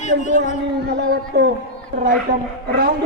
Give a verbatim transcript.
चेंडू आणि मला वाटतं राईट राऊंड